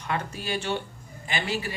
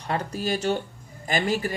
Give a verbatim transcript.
भारतीय जो एमिग्रेंट